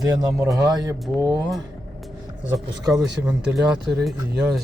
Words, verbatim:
Людина моргає, бо запускалися вентилятори і я